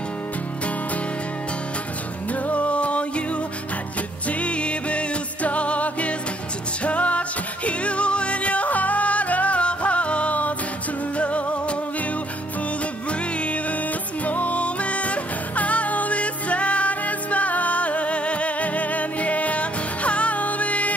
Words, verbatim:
know you at your deepest, darkest, to touch you in your heart of hearts, to love you for the briefest moment. I'll be satisfied, yeah, I'll be